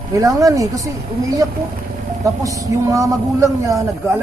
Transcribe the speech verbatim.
Kailangan eh, kasi umiiyak po. Tapos yung mga magulang niya, nag-aalala.